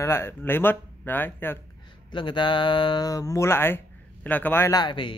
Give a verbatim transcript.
lại lấy mất đấy, thế là, thế là người ta mua lại, thế là các bác lại phải